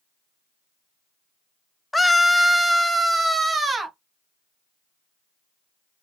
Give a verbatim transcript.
(no speech)